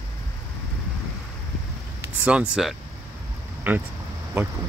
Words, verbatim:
Sunset. And it's like